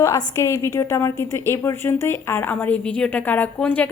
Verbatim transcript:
তো আজকের এই ভিডিওটা আমার কিন্তু এই পর্যন্তই। আর আমার এই ভিডিওটা কারা কোন জায়গায়